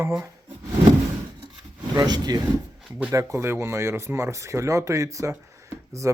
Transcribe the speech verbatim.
Трошки буде, коли воно і розхильотується,